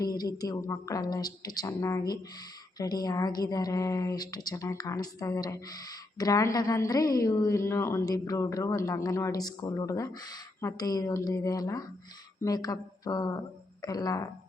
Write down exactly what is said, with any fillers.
ಈ ರೀತಿ ಮಕ್ಕಳೆಲ್ಲ ಎಷ್ಟು ಚೆನ್ನಾಗಿ ರೆಡಿ ಆಗಿದ್ದಾರೆ, ಎಷ್ಟು ಚೆನ್ನಾಗಿ ಕಾಣಿಸ್ತಾ ಇದ್ದಾರೆ. ಗ್ರ್ಯಾಂಡಾಗಿ ಅಂದರೆ ಇವು ಇನ್ನೂ ಒಂದಿಬ್ಬರು ಹುಡುಗರು, ಒಂದು ಅಂಗನವಾಡಿ ಸ್ಕೂಲ್ ಹುಡುಗ ಮತ್ತು ಇದೊಂದು ಇದೆಯಲ್ಲ ಮೇಕಪ್ ಎಲ್ಲ